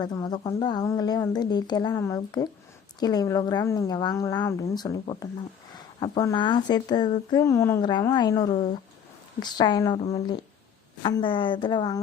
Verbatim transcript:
அது முத கொண்டு அவங்களே வந்து டீட்டெயிலாக நம்மளுக்கு கீழே இவ்வளோ கிராம் நீங்கள் வாங்கலாம் அப்படின்னு சொல்லி போட்டிருந்தாங்க. அப்போ நான் சேர்த்ததுக்கு மூணு கிராமு ஐநூறு எக்ஸ்ட்ரா ஐநூறு மில்லி அந்த இதில் வாங்க